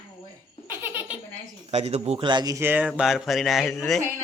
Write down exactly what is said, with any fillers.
હજી તો ભૂખ લાગી છે, બહાર ફરીને આવ્યા છે.